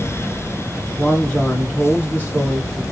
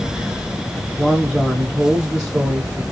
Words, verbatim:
Huangzhang told the story to